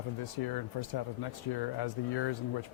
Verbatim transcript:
of this year and first half of next year as the years in which